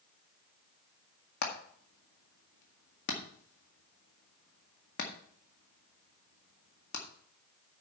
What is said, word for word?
(no speech)